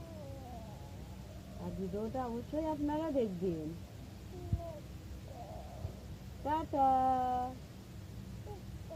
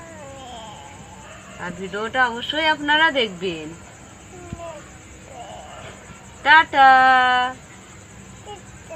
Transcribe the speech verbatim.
আর ভিডিওটা অবশ্যই আপনারা দেখবেন। টাটা।